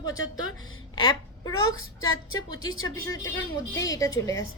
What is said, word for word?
পঁচাত্তর, অ্যাপ্রক্স যাচ্ছে পঁচিশ ছাব্বিশ হাজার টাকার মধ্যেই এটা চলে আসছে।